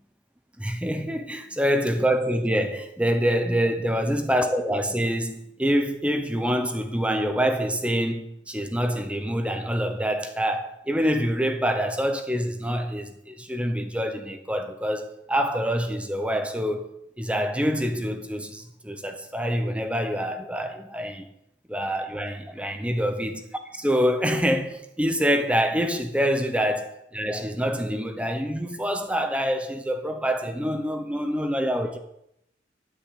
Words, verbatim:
Sorry to cut you there. There, there, there. there was this pastor that says if if you want to do and your wife is saying she's not in the mood and all of that, uh, even if you rape her, that such case is not is it shouldn't be judged in a court because after all she's your wife. So it's her duty to to to satisfy you whenever you are you are, you are in you are you are in, you are in need of it. So he said that if she tells you that that she's not in the mood, that you, you forced her that she's your property. No, no, no, no lawyer will.